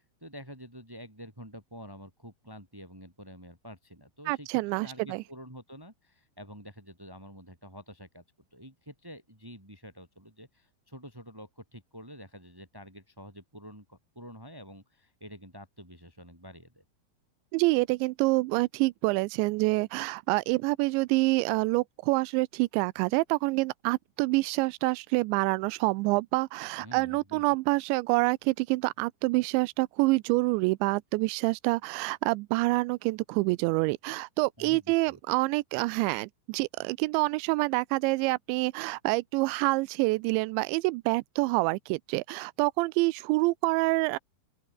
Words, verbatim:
তো দেখা যেত যে এক দেড় ঘন্টা পর আমার খুব ক্লান্তি এবং এরপরে আমি আর পারছি না। তো সেই পারছেন ক্ষেত্রে না টার্গেট সেটাই। পূরণ হতো না এবং দেখা যেত যে আমার মধ্যে একটা হতাশা কাজ করত। এই ক্ষেত্রে যে বিষয়টা হচ্ছিল যে ছোট, ছোট লক্ষ্য ঠিক করলে দেখা যায় যে টার্গেট সহজে পূরণ ক পূরণ হয় এবং এটা কিন্তু আত্মবিশ্বাস অনেক বাড়িয়ে দেয়। জি, এটা কিন্তু আ ঠিক বলেছেন যে আ এভাবে যদি আ লক্ষ্য আসলে ঠিক রাখা যায় তখন কিন্তু আত্মবিশ্বাসটা আসলে বাড়ানো সম্ভব বা আ হুম, একদম নতুন ঠিক। অভ্যাস গড়ার ক্ষেত্রে কিন্তু আত্মবিশ্বাসটা খুবই জরুরি বা আত্মবিশ্বাসটা আ বাড়ানো কিন্তু খুবই জরুরি। তো এই অনেক যে বেশি জরুরি। অনেক আ হ্যাঁ, যে কিন্তু অনেক সময় দেখা যায় যে আপনি আ একটু হাল ছেড়ে দিলেন বা এই যে ব্যর্থ হওয়ার ক্ষেত্রে তখন কি শুরু করার